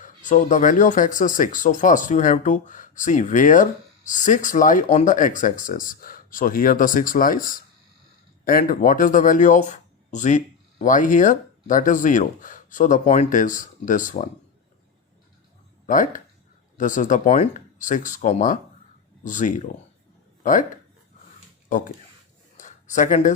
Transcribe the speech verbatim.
So the value of x is six. So first you have to see where six lie on the x-axis. So here the six lies. And what is the value of z y here? That is zero. So the point is this one. Right? This is the point six comma zero. Right? Okay. Second is